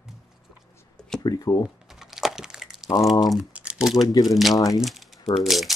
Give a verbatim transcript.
Pretty cool. Um, we'll go ahead and give it a nine for the